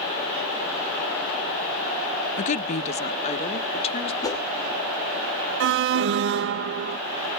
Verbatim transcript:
A good bee does not idle, it tears the